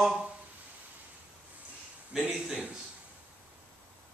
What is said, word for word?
Many things.